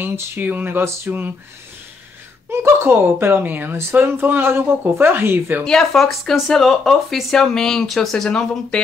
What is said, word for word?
Um negócio de um... Um cocô, pelo menos. Foi, foi um negócio de um cocô. Foi horrível. E a Fox cancelou oficialmente, ou seja, não vão ter